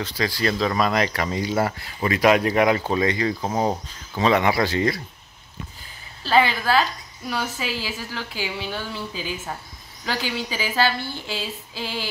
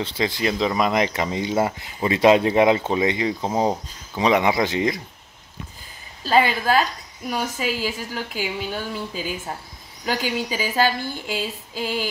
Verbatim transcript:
Usted siendo hermana de Camila, ahorita va a llegar al colegio y cómo, cómo la van a recibir. La verdad, no sé, y eso es lo que menos me interesa. Lo que me interesa a mí es eh,